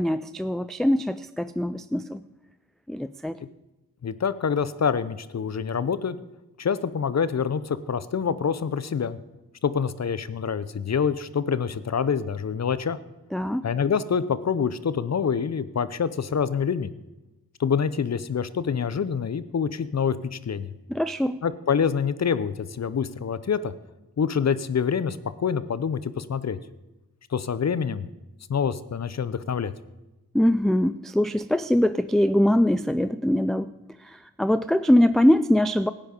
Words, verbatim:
Понять, с чего вообще начать искать новый смысл или цель? Итак, когда старые мечты уже не работают, часто помогает вернуться к простым вопросам про себя. Что по-настоящему нравится делать, что приносит радость даже в мелочах. Так, А иногда стоит попробовать что-то новое или пообщаться с разными людьми, чтобы найти для себя что-то неожиданное и получить новые впечатления. хорошо. Так полезно не требовать от себя быстрого ответа, лучше дать себе время спокойно подумать и посмотреть, что со временем снова ст- начнет вдохновлять. Мгм. Слушай, спасибо, такие гуманные советы ты мне дал. А вот как же мне понять, не ошибаюсь